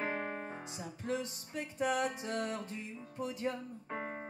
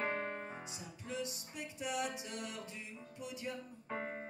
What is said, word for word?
simple spectateur du podium,